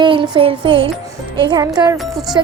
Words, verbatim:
fail fail fail এখানকার ফুচকা